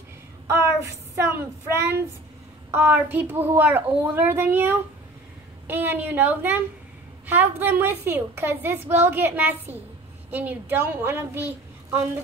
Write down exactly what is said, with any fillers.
or some friends are people who are older than you and you know them, have them with you because this will get messy and you don't want to be on the